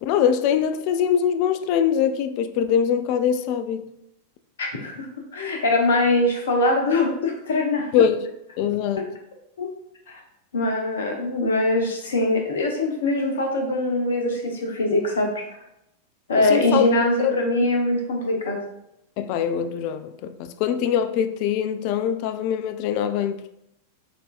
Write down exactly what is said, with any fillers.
Nós antes ainda fazíamos uns bons treinos aqui, depois perdemos um bocado esse hábito. Era mais falar do do que treinar. Pois, exato. Ma mas sim, eu sinto mesmo falta de um exercício físico, sabes? Eu Ah, sinto e falta ginásio para mim é muito complicado. epá, eu adorava, por acaso. Quando tinha o P T, então estava mesmo a treinar bem,